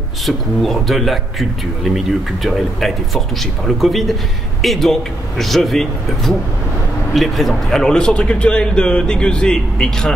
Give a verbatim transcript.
secours de la culture. Les milieux culturels ont été fort touchés par le Covid et donc je vais vous les présenter. Alors le centre culturel de Déguezé est craint